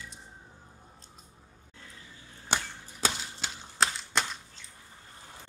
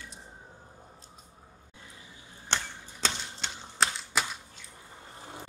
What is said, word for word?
(no speech)